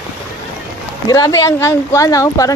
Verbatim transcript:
Grabe ang ang kuan, oh, parang